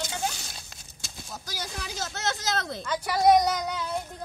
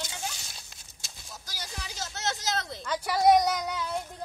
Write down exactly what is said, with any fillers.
কত জোসে মারিছি অত জোসে যাবে আচ্ছা লে লে লে